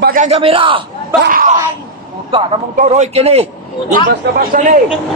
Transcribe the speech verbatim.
Bakang kamera! Bang! Muka namang toroy kini! Di basta-basta ni!